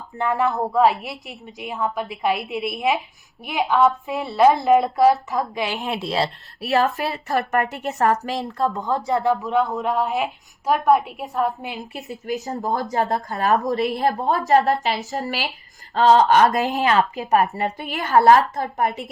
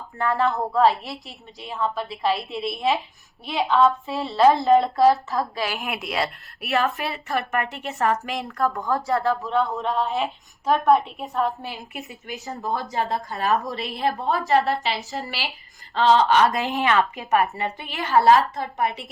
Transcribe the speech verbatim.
अपनाना होगा, ये चीज मुझे यहाँ पर दिखाई दे रही है। ये आपसे लड़ लड़ कर थक गए हैं डियर, या फिर थर्ड पार्टी के साथ में इनका बहुत ज़्यादा बुरा हो रहा है, थर्ड पार्टी के साथ में इनकी सिचुएशन बहुत ज़्यादा ख़राब हो रही है, बहुत ज़्यादा टेंशन में आ, आ गए हैं आपके पार्टनर। तो ये हालात थर्ड पार्टी